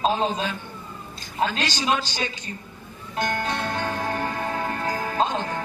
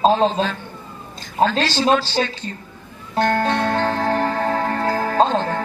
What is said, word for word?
all of them, and they should not shake you, all of them.